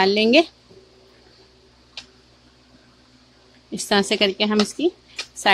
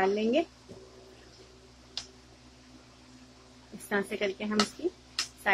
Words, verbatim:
डाल लेंगे। इस तरह से करके हम इसकी